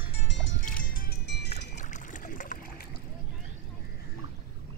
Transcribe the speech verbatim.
(no speech)